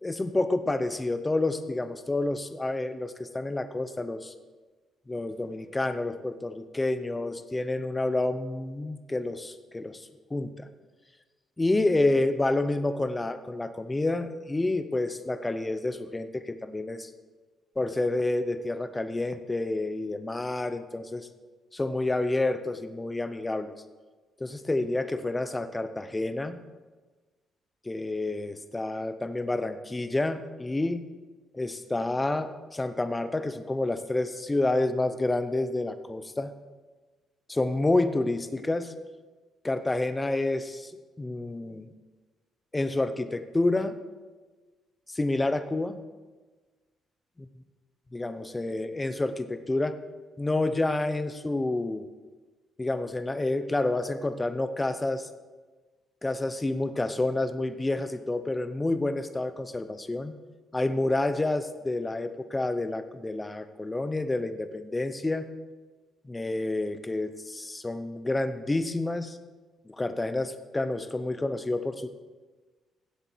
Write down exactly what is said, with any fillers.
es un poco parecido. Todos los, digamos, todos los, eh, los que están en la costa, los, los dominicanos, los puertorriqueños, tienen un hablado que los, que los junta. Y eh, va lo mismo con la, con la comida y pues la calidez de su gente, que también es por ser de, de tierra caliente y de mar, entonces son muy abiertos y muy amigables. Entonces te diría que fueras a Cartagena, que está también Barranquilla, y está Santa Marta, que son como las tres ciudades más grandes de la costa. Son muy turísticas. Cartagena es, mmm, en su arquitectura, similar a Cuba, digamos, eh, en su arquitectura, no ya en su, digamos, en la, eh, claro, vas a encontrar no casas, casas sí muy casonas, muy viejas y todo, pero en muy buen estado de conservación. Hay murallas de la época de la, de la colonia y de la independencia, eh, que son grandísimas. Cartagena es muy conocido por su